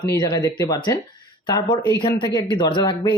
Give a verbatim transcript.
আপনি এই জায়গায় দেখতে পাচ্ছেন। তারপর এইখান থেকে একটি দরজা থাকবে,